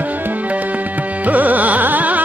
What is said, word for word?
(no speech)